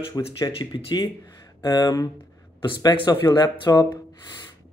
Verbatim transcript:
with ChatGPT, um, the specs of your laptop,